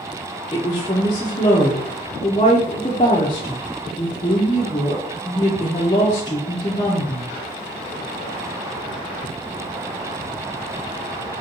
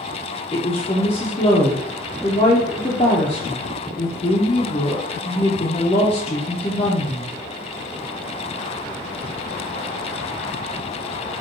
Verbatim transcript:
It was from Missus Lowe, the wife of the barrister with whom he worked when he had been a law student in London.